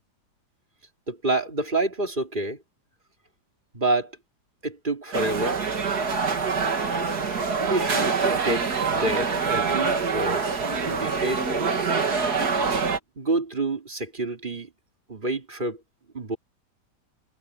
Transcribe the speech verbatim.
The, pla- the flight was okay, but it took forever. We had to get there early because we paid for it. Go through security, wait for board,